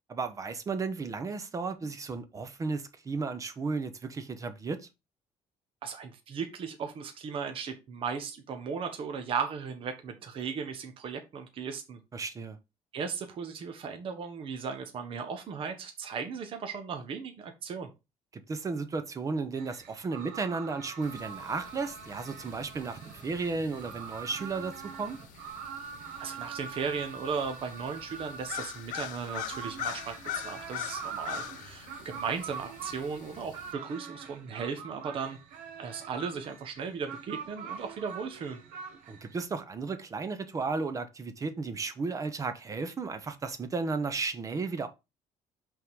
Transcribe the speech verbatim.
Aber weiß man denn, wie lange es dauert, bis sich so ein offenes Klima an Schulen jetzt wirklich etabliert? Also ein wirklich offenes Klima entsteht meist über Monate oder Jahre hinweg mit regelmäßigen Projekten und Gesten. Verstehe. Erste positive Veränderungen, wie sagen wir jetzt mal mehr Offenheit, zeigen sich aber schon nach wenigen Aktionen. Gibt es denn Situationen, in denen das offene Miteinander an Schulen wieder nachlässt? Ja, so zum Beispiel nach den Ferien oder wenn neue Schüler dazukommen? Also nach den Ferien oder bei neuen Schülern lässt das Miteinander natürlich manchmal kurz nach. Das ist normal. Gemeinsame Aktionen oder auch Begrüßungsrunden helfen aber dann, dass alle sich einfach schnell wieder begegnen und auch wieder wohlfühlen. Und gibt es noch andere kleine Rituale oder Aktivitäten, die im Schulalltag helfen, einfach das Miteinander schnell wieder